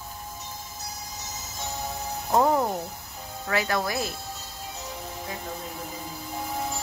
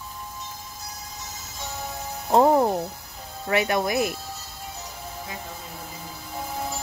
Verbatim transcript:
Oh, right away. Right away.